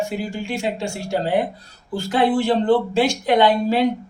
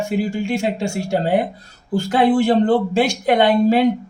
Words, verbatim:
फिर utility factor system है, उसका यूज हम लोग बेस्ट अलाइनमेंट